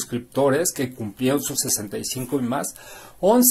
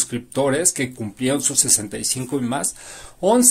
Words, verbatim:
suscriptores que cumplieron sus sesenta y cinco y más, once